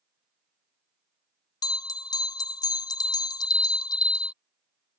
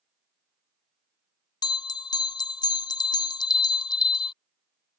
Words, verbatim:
(no speech)